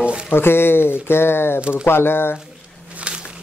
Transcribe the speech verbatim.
ok cái bữa qua là